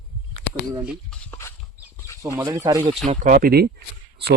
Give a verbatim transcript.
చూడండి. సో మొదటిసారిగా వచ్చిన క్రాప్ ఇది. సో